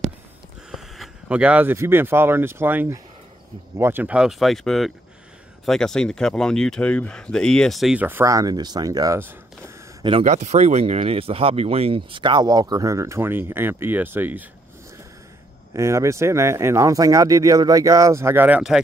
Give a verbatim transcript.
Well, guys, if you've been following this plane, watching posts, Facebook, I think I've seen a couple on YouTube. The E S Cs are frying in this thing, guys. They don't got the free wing in it. It's the Hobbywing Skywalker one hundred twenty amp E S Cs. And I've been saying that. And the only thing I did the other day, guys, I got out and taxied